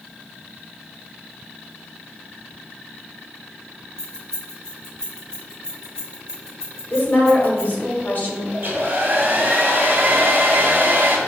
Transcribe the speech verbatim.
This matter of the school question